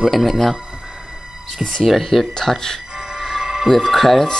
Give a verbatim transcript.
we're in right now. As you can see right here, touch. We have credits.